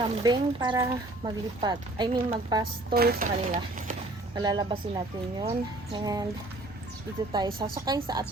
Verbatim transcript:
kambing para maglipat. I mean magpastol sa kanila. Palalabasin natin yun. And dito tayo sasakay sa